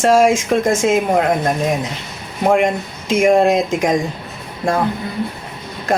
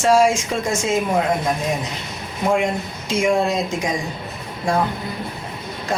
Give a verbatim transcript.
Sa school kasi more on ano yun eh, more on theoretical, no? Mm-hmm.